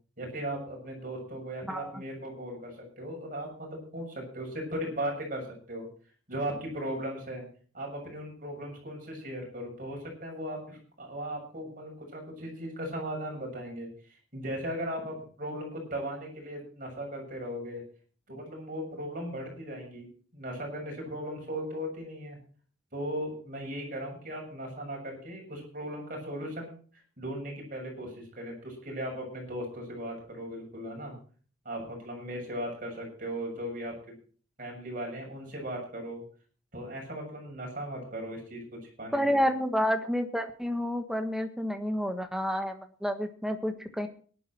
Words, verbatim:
या फिर आप अपने दोस्तों को या फिर आप हाँ मेरे को कॉल कर सकते हो और आप मतलब पूछ सकते हो, उससे थोड़ी बातें कर सकते हो। जो आपकी प्रॉब्लम्स है, आप अपनी उन प्रॉब्लम्स को उनसे शेयर करो, तो हो सकता है वो आप वो आपको मतलब कुछ ना कुछ इस चीज का समाधान बताएंगे। जैसे अगर आप प्रॉब्लम को दबाने के लिए नशा करते रहोगे, तो मतलब वो प्रॉब्लम बढ़ती जाएंगी। नशा करने से प्रॉब्लम सोल्व तो होती नहीं है। तो मैं यही कह रहा हूँ कि आप नशा ना करके उस प्रॉब्लम का सॉल्यूशन ढूंढने की पहले कोशिश करें। तो उसके लिए आप अपने दोस्तों से बात करो, बिल्कुल, है ना। आप मतलब मेरे से बात कर सकते हो, जो भी आपके फैमिली वाले हैं उनसे बात करो। तो ऐसा मतलब नशा मत करो इस चीज को छिपाने पर के लिए। यार मैं बात भी करती हूँ पर मेरे से नहीं हो रहा है, मतलब इसमें कुछ कहीं